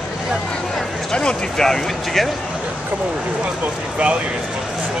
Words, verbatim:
I don't devalue it. Did you get it? Come over here. It's not supposed to devalue it. It's supposed to